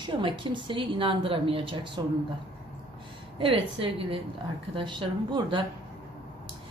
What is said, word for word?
Ama kimseyi inandıramayacak sonunda. Evet sevgili arkadaşlarım, burada